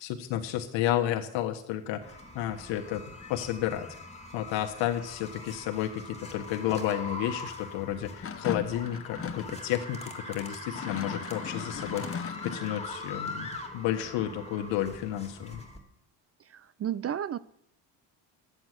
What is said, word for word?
собственно, всё стояло и осталось только, а, всё это пособирать. Вот, а оставить всё-таки с собой какие-то только глобальные вещи, что-то вроде холодильника, какой-то техники, которая действительно может вообще за собой потянуть, э, большую такую долю финансовую. Ну да, но